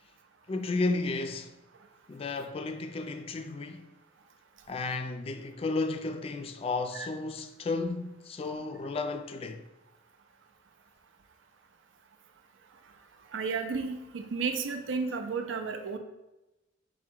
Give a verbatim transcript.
It really is. The political intrigue and the ecological themes are so still so relevant today. I agree. It makes you think about our own